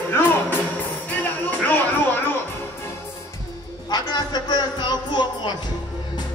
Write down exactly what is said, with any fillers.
Look! Look, look, look! I'm going to say first and foremost.